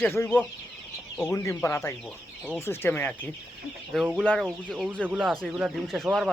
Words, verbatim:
শেষ হইব ওগুন ডিম পাড়া থাকবো ও সিস্টেমে আর কি। ওগুলার ও যেগুলো আছে এগুলা ডিম শেষ হওয়ার